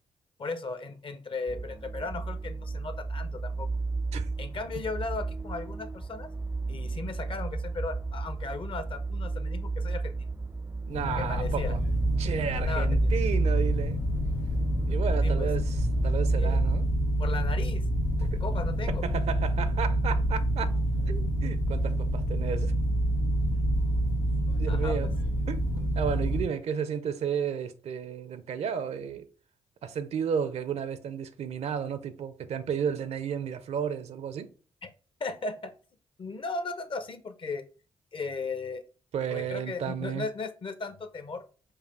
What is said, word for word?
Por eso, en- entre, pero entre peruanos creo que no se nota tanto tampoco. En cambio, yo he hablado aquí con algunas personas y sí me sacaron que soy peruano, aunque algunos hasta, uno hasta me dijo que soy argentino, que Nah, parecía. poco. Che, No, argentino. argentino, dile. Y bueno, Sí, tal pues, vez, tal vez será, eh, ¿no? por la nariz, porque copas no tengo. ¿Cuántas copas tenés? Dios Ajá, mío. pues. Ah, bueno, y dime, ¿qué se siente ser este, del Callao? Eh, ¿has sentido que alguna vez te han discriminado, ¿no? Tipo, que te han pedido el D N I en Miraflores o algo así? No, no tanto así, porque, eh, porque creo que no, no Cuéntame. es, no es- no es tanto temor,